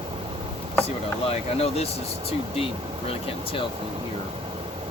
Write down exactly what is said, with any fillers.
See what I like. I know this is too deep. Really can't tell from here.